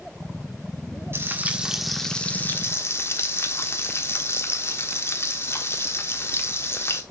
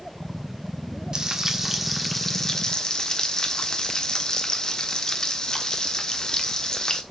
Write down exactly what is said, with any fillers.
(no speech)